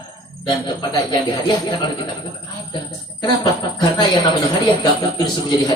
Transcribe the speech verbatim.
dan kepada yang dihadiahkan oleh kita pun ada. Kenapa? Karena yang namanya hadiah gak mungkin menjadi hadiah.